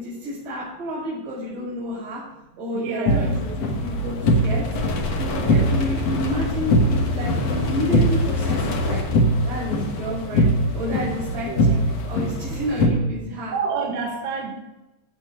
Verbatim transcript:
to start probably because you don't know her or you are not difficult to get. Imagine like immediately process it like that is his girlfriend or that is his side chick or he's cheating on you with her. I don't understand.